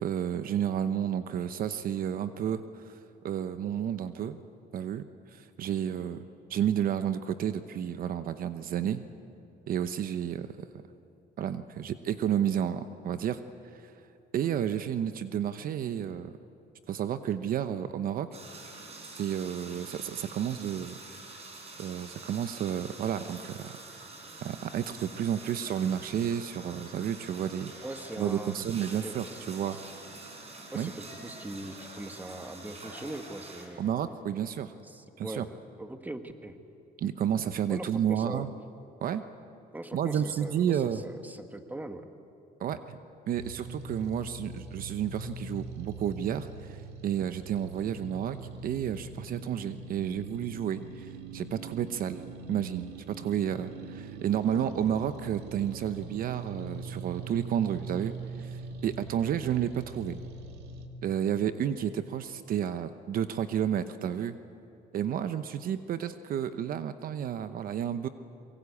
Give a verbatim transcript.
Euh, généralement, donc euh, ça c'est euh, un peu euh, mon monde un peu, t'as vu? J'ai euh, j'ai mis de l'argent de côté depuis voilà on va dire des années et aussi j'ai euh, voilà donc j'ai économisé on, on va dire et euh, j'ai fait une étude de marché et euh, je dois savoir que le billard euh, au Maroc c'est euh, ça, ça, ça commence de euh, ça commence euh, voilà donc euh, à être de plus en plus sur le marché sur euh, t'as vu tu vois des Ouais, c'est tu vois des un, personnes mais bien sûr tu vois ouais, oui c'est quelque chose qui, qui commence à, à bien fonctionner, quoi. au C'est, Maroc oui bien sûr bien ouais, sûr ok, ok. il commence à faire des Voilà, franchement, ça, tournois ouais ouais, moi franchement, je me ça, suis ça, dit ça, euh, ça, ça peut être pas mal, ouais. ouais mais surtout que moi je suis, je suis une personne qui joue beaucoup au billard et euh, j'étais en voyage au Maroc et euh, je suis parti à Tanger et j'ai voulu jouer j'ai pas trouvé de salle imagine j'ai pas trouvé euh, et normalement au Maroc euh, t'as une salle de billard euh, sur euh, tous les coins de rue t'as vu et à Tanger je ne l'ai pas trouvé. Euh, il y avait une qui était proche, c'était à deux trois kilomètres, t'as vu? Et moi, je me suis dit, peut-être que là, maintenant, il y a, voilà, il y a un bug